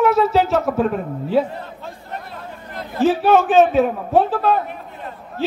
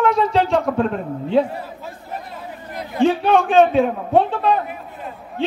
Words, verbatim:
janjal qilib bir-birini. Ikkoviga beraman. Bo'ldimi?